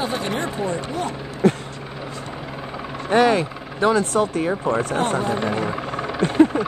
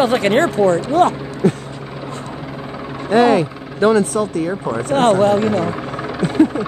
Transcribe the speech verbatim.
Sounds like an airport. Hey, don't insult the airports. Oh, well, you know.